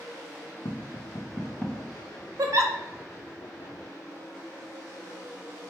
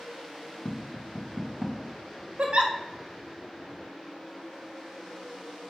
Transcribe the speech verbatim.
(no speech)